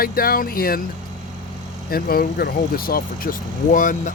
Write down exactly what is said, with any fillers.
down in, and uh, we're going to hold this off for just one